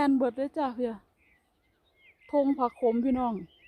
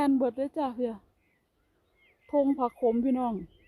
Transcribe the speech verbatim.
นเบิดเลยจ้าเพื่อทงผักขมพี่น้อง